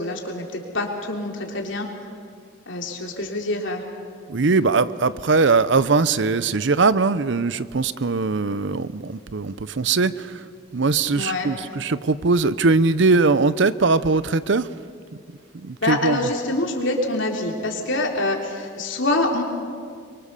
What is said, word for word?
Là, je connais peut-être pas tout le monde très très bien, euh, si tu vois ce que je veux dire. Oui, bah, après, à vingt, c'est gérable. Hein. Je pense qu'on peut, on peut foncer. Moi, ce, ouais. ce que je te propose, tu as une idée en tête par rapport au traiteur? Bah, alors justement, je voulais ton avis, parce que euh, soit... On...